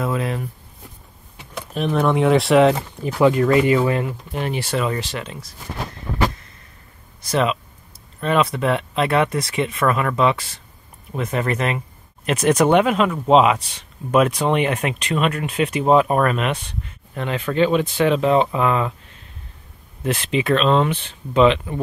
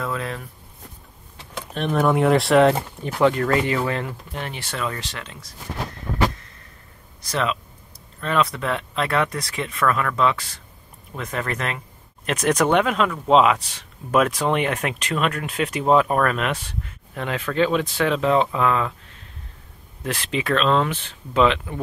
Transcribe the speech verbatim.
in. And then on the other side, you plug your radio in, and you set all your settings. So, right off the bat, I got this kit for a hundred bucks with everything. It's it's eleven hundred watts, but it's only, I think, two hundred fifty watt R M S. And I forget what it said about uh, this speaker ohms, but